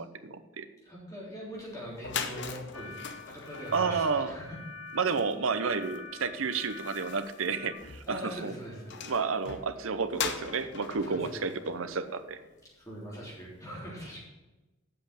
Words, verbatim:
っていうのって。いやもうちょっとあの電子語学。ああ。まあでも、まあ、いわゆる北九州とかではなくてあのまああのあっちの方ってことですよね、まあ、空港も近いとこお話しちゃったんで。そうまさしく